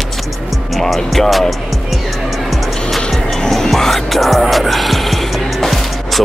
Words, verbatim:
My God. Oh my God. So